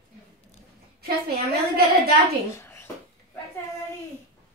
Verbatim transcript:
Trust me, I'm really good at dodging. Ready?